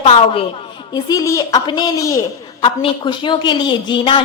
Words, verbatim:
पाओगे। इसीलिए अपने लिए, अपनी खुशियों के लिए जीना